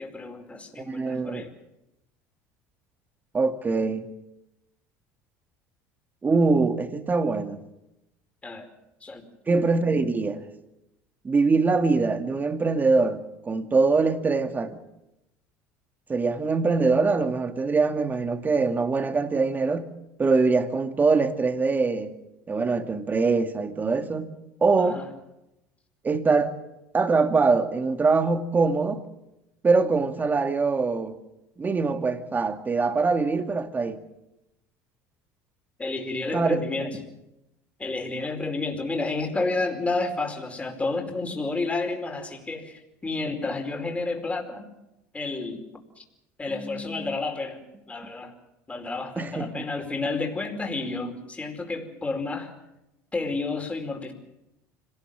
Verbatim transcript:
¿Qué preguntas encuentras por ahí? Ok. Uh, este está bueno. A ver, suelta. ¿Qué preferirías? ¿Vivir la vida de un emprendedor con todo el estrés? O sea, serías un emprendedor, a lo mejor tendrías, me imagino que una buena cantidad de dinero, pero vivirías con todo el estrés de, de, bueno, de tu empresa y todo eso. O Ajá. estar atrapado en un trabajo cómodo, pero con un salario mínimo, pues, o sea, te da para vivir, pero hasta ahí. Elegiría el Salario emprendimiento. Elegiría el emprendimiento. Mira, en esta vida nada es fácil, o sea, todo es con sudor y lágrimas, así que mientras yo genere plata, el, el esfuerzo valdrá la pena, la verdad. Valdrá bastante la pena al final de cuentas y yo siento que por más tedioso y mortificante